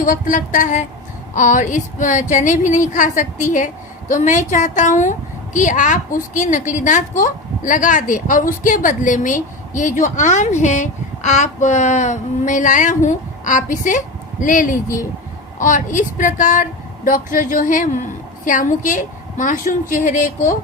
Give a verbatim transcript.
वक्त लगता है और इस चने भी नहीं खा सकती है। तो मैं चाहता हूँ कि आप उसके नकली दांत को लगा दे और उसके बदले में ये जो आम है आप आ, मैं लाया हूँ, आप इसे ले लीजिए। और इस प्रकार डॉक्टर जो है श्यामू के मासूम चेहरे को